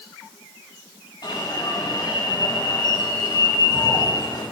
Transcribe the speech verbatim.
(no speech)